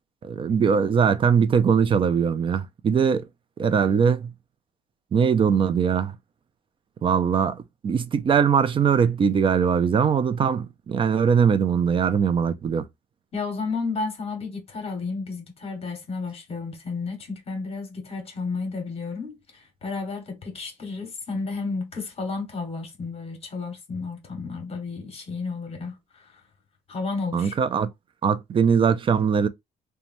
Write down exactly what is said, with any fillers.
Bir- Zaten bir tek onu çalabiliyorum ya. Bir de herhalde neydi onun adı ya? Valla İstiklal Marşı'nı öğrettiydi galiba bize ama o da tam yani öğrenemedim onu da yarım yamalak biliyorum. Ya o zaman ben sana bir gitar alayım. Biz gitar dersine başlayalım seninle. Çünkü ben biraz gitar çalmayı da biliyorum. Beraber de pekiştiririz. Sen de hem kız falan tavlarsın, böyle çalarsın ortamlarda, bir şeyin olur ya. Havan olur. Kanka Ak- Akdeniz akşamları